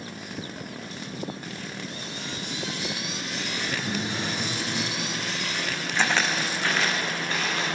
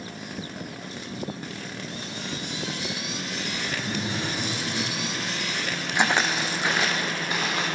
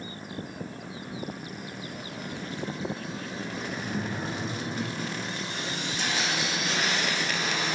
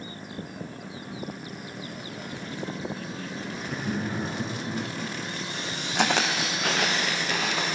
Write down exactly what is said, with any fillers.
(no speech)